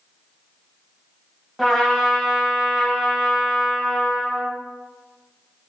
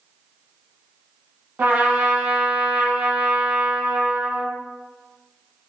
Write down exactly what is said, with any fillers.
(no speech)